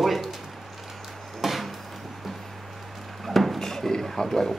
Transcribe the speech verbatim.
Okay, how do I open